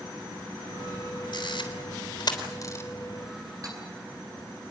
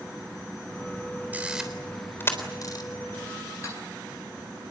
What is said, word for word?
(no speech)